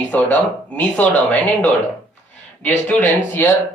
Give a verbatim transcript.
Mesoderm, mesoderm and endoderm. Dear students, here